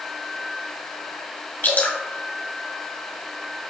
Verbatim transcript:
(no speech)